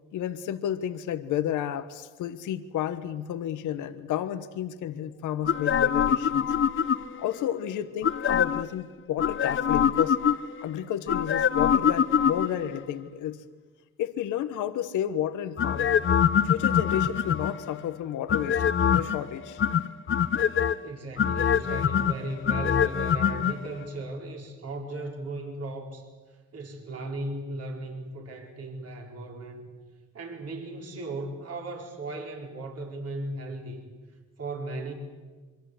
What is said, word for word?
Even simple things like weather apps, f- seed quality information, and government schemes can help farmers make better decisions. Also, we should think about using water carefully because agriculture uses water than more than anything else. If we learn how to save water in farming, future generations will not suffer from water waste or shortage. Exactly, yes, and very valuable and agriculture is not just growing crops, it's planning, learning, protecting the environment, and making sure our soil and water remain healthy for many